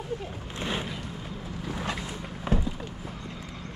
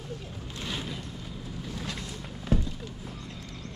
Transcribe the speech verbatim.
(no speech)